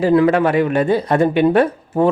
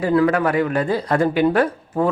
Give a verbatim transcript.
நிமிடம் வரை உள்ளது. அதன் பின்பு பூர